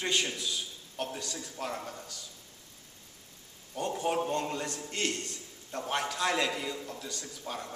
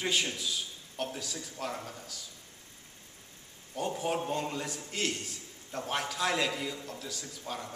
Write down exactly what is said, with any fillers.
situations of the six parameters. All four boundless is the vitality of the six parameters.